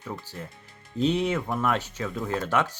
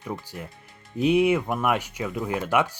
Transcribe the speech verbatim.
інструкція. І вона ще в другій редакції